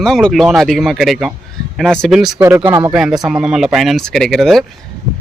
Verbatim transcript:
தான் உங்களுக்கு லோன் அதிகமாக கிடைக்கும். ஏன்னா சிபில் ஸ்கோருக்கும் நமக்கும் எந்த சம்மந்தமும் இல்லை ஃபைனான்ஸ் கிடைக்கிறது.